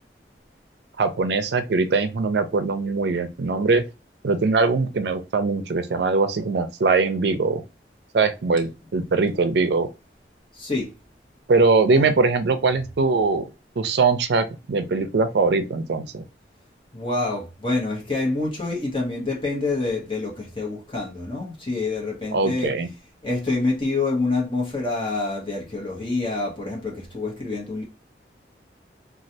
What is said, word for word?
japonesa, que ahorita mismo no me acuerdo muy bien su nombre, pero tiene un álbum que me gusta mucho, que se llama algo así como Flying Beagle, ¿sabes? Como el, el perrito, el Beagle. Sí. Pero dime, por ejemplo, ¿cuál es tu, tu soundtrack de película favorito entonces? Wow, bueno, es que hay mucho y también depende de, de lo que esté buscando, ¿no? Si de Ok, repente estoy metido en una atmósfera de arqueología, por ejemplo, que estuve escribiendo un